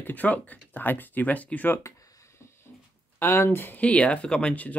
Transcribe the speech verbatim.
a truck, the Hypercity rescue truck. And here, I forgot to mention,